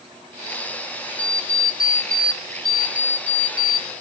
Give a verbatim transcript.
(no speech)